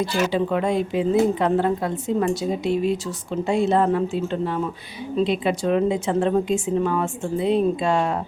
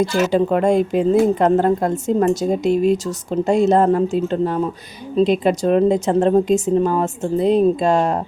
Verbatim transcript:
చేయటం కూడా అయిపోయింది. ఇంక అందరం కలిసి మంచిగా టీవీ చూసుకుంటా ఇలా అన్నం తింటున్నాము. ఇంక ఇక్కడ చూడండి చంద్రముఖి సినిమా వస్తుంది. ఇంకా